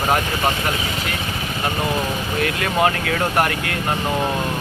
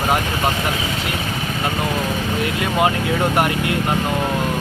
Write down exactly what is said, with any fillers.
రాత్రి బస్ కల్పించి నన్ను ఎర్లీ మార్నింగ్ ఏడో తారీఖు నన్ను